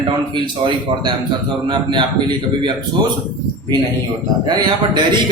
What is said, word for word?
Don't feel sorry for them, और उन्हें अपने आप के लिए कभी भी अफसोस भी नहीं होता। यानी यहाँ पर डरी